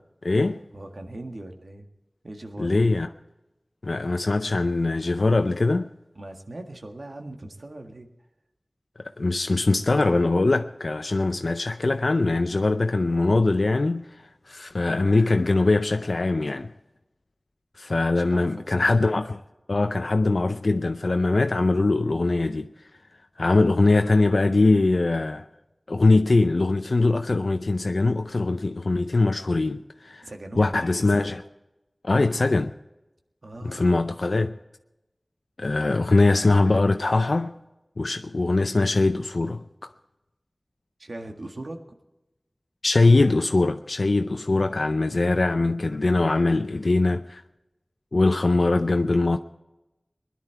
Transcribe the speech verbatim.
ايه؟ هو كان هندي ولا ايه؟ ايه جيفارا ده؟ ليه يعني؟ ما, ما سمعتش عن جيفارا قبل كده؟ ما سمعتش والله يا عم، انت مستغرب ليه؟ مش مش مستغرب، انا بقول لك عشان لو ما سمعتش احكي لك عنه. يعني جيفارا ده كان مناضل يعني في امريكا الجنوبيه بشكل عام يعني. مش فلما عارفه كان حد بصراحة. معروف، اه كان حد معروف جدا، فلما مات عملوا له الاغنيه دي. عمل اغنيه تانية بقى دي، آه، اغنيتين. الاغنيتين دول اكتر اغنيتين سجنوه، اكتر أغنيتين اغنيتين مشهورين. سجنوه واحده يعني اسمها ش- اتسجن؟ اه يتسجن في اه. المعتقلات. آه، اغنيه اسمها بقرة حاحة، وش- واغنيه اسمها شاهد اصولك. شاهد قصورك. شيد أصولك، شيد أصولك على المزارع من كدنا وعمل إيدينا، والخمارات جنب المط.